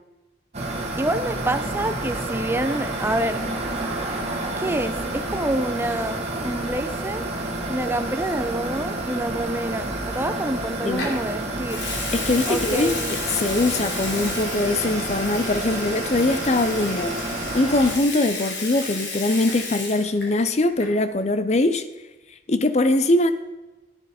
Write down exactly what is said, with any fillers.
Igual me pasa que si bien, a ver, ¿qué es? Es como una, un blazer, una campera de algodón y una remera. Acabas con un pantalón como de vestir. Es que viste okay. que se usa como un poco eso informal. Por ejemplo, el otro día estaba viendo un conjunto deportivo que literalmente es para ir al gimnasio, pero era color beige y que por encima